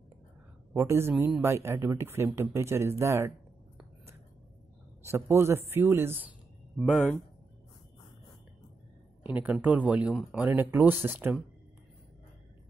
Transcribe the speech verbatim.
What is meant by adiabatic flame temperature is that suppose a fuel is burned in a controlled volume or in a closed system,